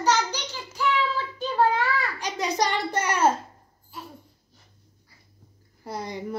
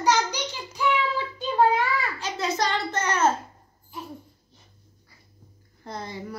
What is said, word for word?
दादी किथे है मुट्ठी बना ए दे साड़ ते हाय।